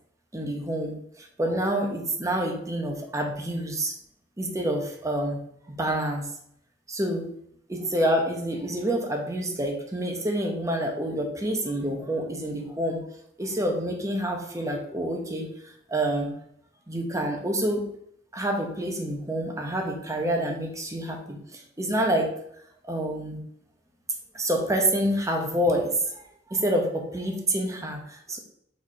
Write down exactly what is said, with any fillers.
in the home, but now it's now a thing of abuse instead of um, balance. So it's a, it's a it's a way of abuse, like ma- telling a woman that, oh, your place in your home is in the home, instead of making her feel like, oh, okay, um you can also have a place in the home and have a career that makes you happy. It's not like um suppressing her voice instead of uplifting her. So